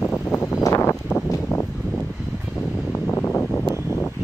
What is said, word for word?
(no speech)